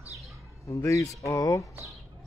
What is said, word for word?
And these are